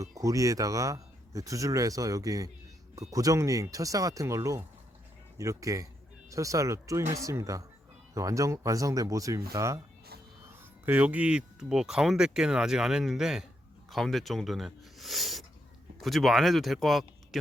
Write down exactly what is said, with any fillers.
고리에다가 두 줄로 해서 여기 그 고정링 철사 같은 걸로 이렇게 철사를 조임했습니다. 완전 완성된 모습입니다. 여기 뭐 가운데 깨는 아직 안 했는데 가운데 정도는 굳이 뭐 안 해도 될 것 같긴